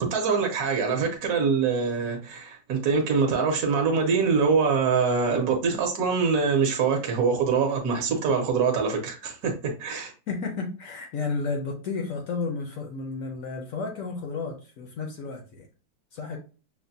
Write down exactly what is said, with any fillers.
كنت عايز اقول لك حاجه على فكره ال- انت يمكن ما تعرفش المعلومه دي، اللي هو البطيخ اصلا مش فواكه، هو خضروات، محسوب تبع الخضروات على فكره. يعني البطيخ يعتبر من الف... من الفواكه والخضروات في في نفس الوقت يعني، صح؟